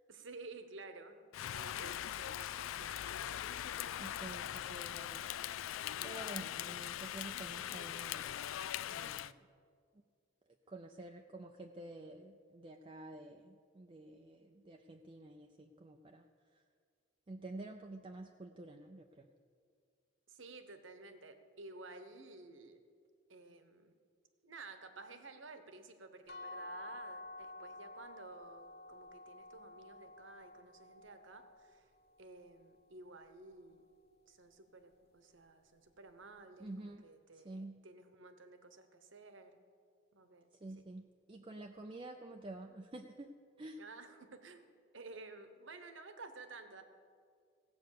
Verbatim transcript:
Sí, claro. Okey, okey, vale. Pero bueno, eh, yo creo que también está bien, eh, conocer como gente de de acá, de de de Argentina y así, como para entender un poquito más su cultura, ¿no? Yo creo. Sí, totalmente. Igual, em, nada, capaz es algo del principio, porque en verdad después ya cuando como que tienes tus amigos de acá y conoces gente de acá, em, igual son súper, o sea, son súper amables, como que Ujú, te, sí, tienes un montón de cosas que hacer. Ok, sí, sí. sí. ¿Y con la comida cómo te va? Ah, em, bueno, no me costó tanto.